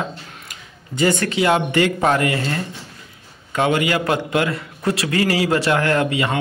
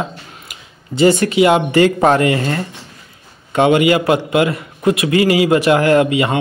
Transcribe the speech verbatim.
जैसे कि आप देख पा रहे हैं कांवरिया पथ पर कुछ भी नहीं बचा है अब यहाँ